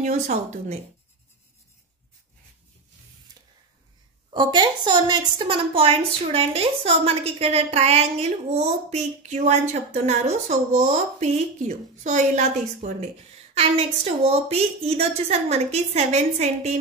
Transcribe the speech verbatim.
News అవుతుంది. Okay, so next మనం points చూడండి. సో మనకి ఇక్కడ ట్రయాంగిల్ ఓపీక్యూ అని చెప్తున్నారు. సో ఓపీక్యూ సో ఇలా తీసుకోండి. అండ్ నెక్స్ట్ ఓపీ ఇది వచ్చేసరికి మనకి సెవెన్ సెంటీ